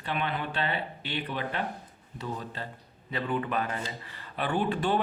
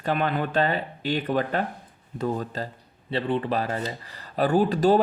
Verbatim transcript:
का मान होता है एक बटा दो होता है जब रूट बाहर आ जाए, और रूट दो